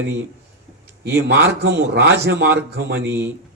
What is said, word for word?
ఈ మార్గము రాజమార్గమని